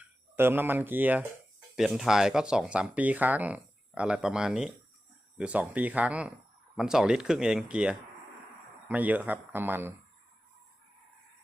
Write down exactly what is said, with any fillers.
เติมน้ำมันเกียร์เปลี่ยนถ่ายก็สองสามปีครั้งอะไรประมาณนี้หรือสองปีครั้งมันสองลิตรครึ่งเองเกียร์ไม่เยอะครับน้ำมัน